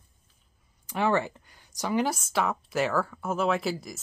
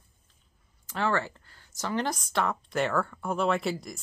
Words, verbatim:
All right, so I'm going to stop there, although I could